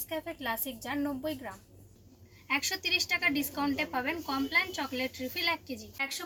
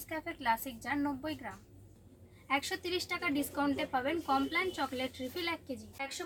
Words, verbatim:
Nescafe classic jar নব্বই গ্রাম। একশো তিরিশ টাকা ডিসকাউন্টে পাবেন কমপ্ল্যান চকলেট রিফিল এক কেজি। একশো